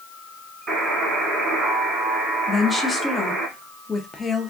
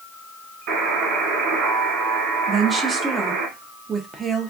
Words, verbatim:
Then she stood up, with pale